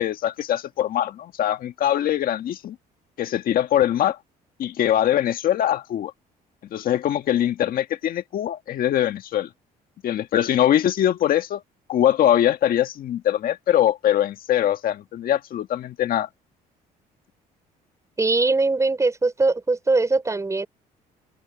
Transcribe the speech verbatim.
es la que se hace por mar, ¿no? O sea, es un cable grandísimo que se tira por el mar y que va de Venezuela a Cuba. Entonces es como que el internet que tiene Cuba es desde Venezuela, ¿entiendes? Pero si no hubiese sido por eso, Cuba todavía estaría sin internet, pero, pero en cero, o sea, no tendría absolutamente nada. Sí, no inventes, justo, justo eso también.